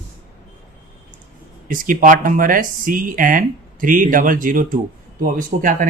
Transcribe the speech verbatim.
इसकी part number है C N three double zero to. तो अब इसको क्या करें